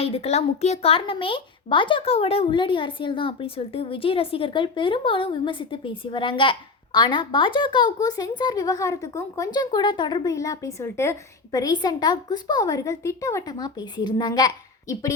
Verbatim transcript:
இதுக்கெல்லாம் முக்கிய காரணமே பாஜகவோட உள்ளடி அரசியல் தான் அப்படின்னு சொல்லிட்டு விஜய் ரசிகர்கள் பெரும்பாலும் விமர்சித்து பேசி வராங்க. ஆனால் பாஜகவுக்கும் சென்சார் விவகாரத்துக்கும் கொஞ்சம் கூட தொடர்பு இல்லை அப்படின்னு சொல்லிட்டு இப்போ ரீசெண்டாக குஷ்பு அவர்கள் திட்டவட்டமாக பேசியிருந்தாங்க. இப்படி